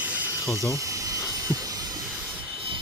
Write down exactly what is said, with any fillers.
chodzą.